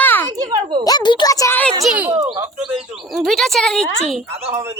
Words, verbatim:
কি করব এ ভিডিও ছেড়ে দিচ্ছি ভিডিও ছেড়ে দিচ্ছি